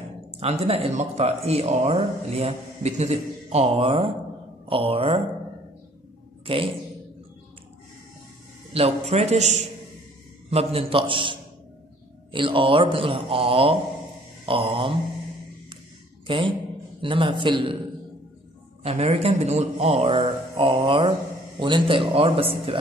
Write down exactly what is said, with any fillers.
عندنا المقطع اي ار اللي هي بتنطق ار ار اوكي. لو British ما بننطقش الار، بنقولها ا ام اوكي. انما في الامريكان بنقول ار ار وننطق الار بس بتبقى